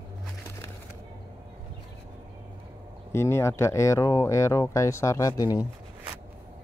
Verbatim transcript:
Ini ada Aero Aero Kaisar Red ini.